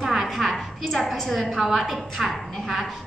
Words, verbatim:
โอกาสค่ะที่จะเผชิญภาวะติดขัดนะคะ